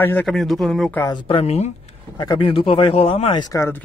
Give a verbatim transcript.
da cabine dupla no meu caso. Pra mim, a cabine dupla vai rolar mais, cara, do que